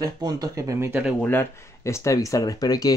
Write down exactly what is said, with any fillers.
tres puntos que permite regular esta bisagra. Espero que